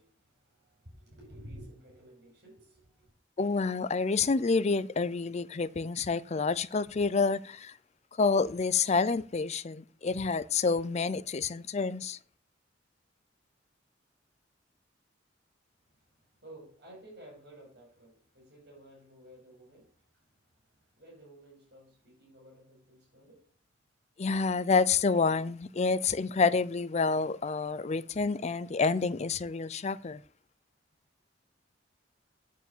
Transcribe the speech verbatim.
Well, I recently read a really gripping psychological thriller called The Silent Patient. It had so many twists and turns. Yeah, that's the one. It's incredibly well uh, written, and the ending is a real shocker.